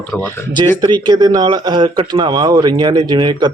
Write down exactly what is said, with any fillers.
ਕਰਵਾ ਦੇਣ। ਜਿਸ ਤਰੀਕੇ ਦੇ ਨਾਲ ਘਟਨਾਵਾਂ ਹੋ ਰਹੀਆਂ ਨੇ, ਜਿਵੇਂ